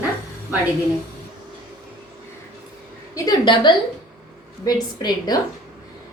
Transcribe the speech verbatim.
ಮಾಡಿದ್ದೀನಿ. ಇದು double bed spread.